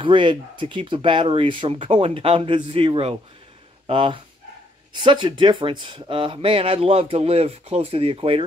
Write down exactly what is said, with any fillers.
grid to keep the batteries from going down to zero. Uh, such a difference. Uh, man, I'd love to live close to the equator.